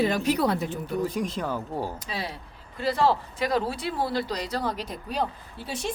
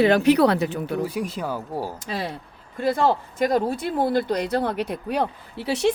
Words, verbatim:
랑 비교가 안 될 정도로 싱싱하고. 네. 그래서 제가 로지몬을 또 애정하게 됐고요. 이거 시